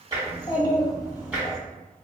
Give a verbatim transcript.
Thank you.